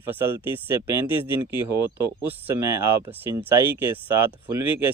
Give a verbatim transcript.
फसल तीस से पैंतीस दिन की हो तो उस समय आप सिंचाई के साथ फुलवी के